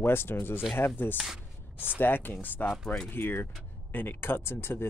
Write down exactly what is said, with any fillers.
Westerns is they have this stacking stop right here, and it cuts into this